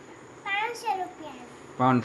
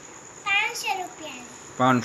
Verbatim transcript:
પાંચસો રૂપિયા. પાંચસો